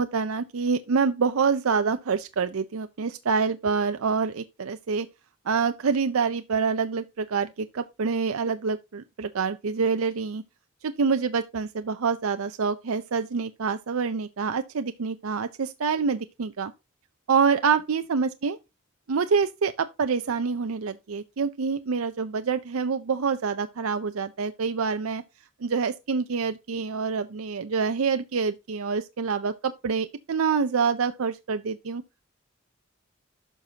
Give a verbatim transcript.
होता है ना कि मैं बहुत ज़्यादा खर्च कर देती हूँ अपने स्टाइल पर और एक तरह से अ, खरीदारी पर अलग-अलग प्रकार के कपड़े, अलग-अलग प्र प्रकार की ज्वेलरी, चूँकि मुझे बचपन से बहुत ज़्यादा शौक है सजने का, सँवरने का, अच्छे दिखने का, अच्छे स्टाइल में दिखने का। और आप ये समझिए मुझे इससे अब परेशानी होने लगी है क्योंकि मेरा जो बजट है वो बहुत ज़्यादा ख़राब हो जाता है। कई बार मैं जो है स्किन केयर की और अपने जो है हेयर केयर की और इसके अलावा कपड़े इतना ज़्यादा खर्च कर देती हूँ